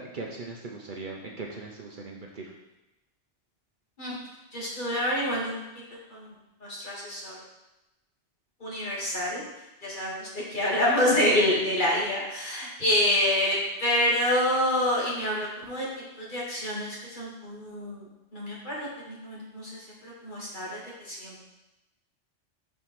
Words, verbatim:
¿Qué acciones te gustaría, en qué acciones te gustaría invertir? Mm, Just to learning what un nuestro asesor universal, ya sabemos de qué hablamos del, del área, eh, pero, y me habló como de tipos de acciones que son como, no me acuerdo técnicamente cómo se dice, pero como estables de que siempre.